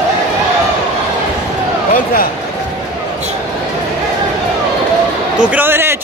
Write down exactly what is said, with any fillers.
Gonza. Tu creo derecho.